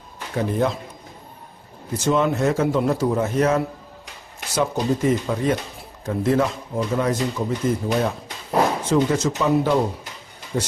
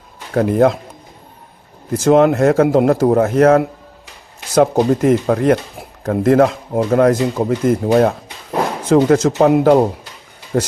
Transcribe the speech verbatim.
kania tichuan he kan donna tura hian sub committee pariat kan dina organizing committee nuaya sungte chu pandal